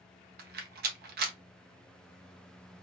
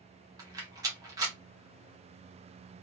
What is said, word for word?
(no speech)